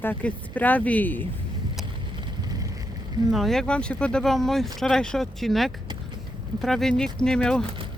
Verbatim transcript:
takie sprawy. No, jak Wam się podobał mój wczorajszy odcinek? Prawie nikt nie miał